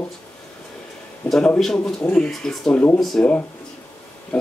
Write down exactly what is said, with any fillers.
Und dann habe ich schon gedacht, oh, jetzt geht's da los, ja.